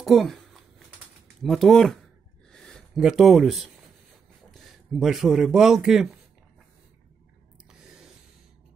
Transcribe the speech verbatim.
мотор, готовлюсь к большой рыбалке.